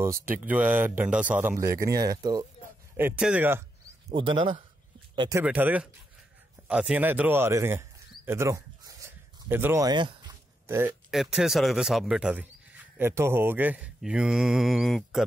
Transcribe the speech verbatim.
तो स्टिक जो है डंडा साथ हम लेके नहीं आए। तो इत्थे जगह उदन है ना इत्थे बैठा थे असी ना इधरों आ रहे थे इधरों इधरों आए हैं तो इत्थे सड़क ते सांप बैठा सी इत्थों हो के यूं कर